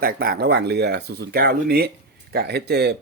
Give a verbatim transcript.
แตกต่างระหว่างเรือศูนย์ศูนย์เก้ารุ่นนี้กับ เอช เจ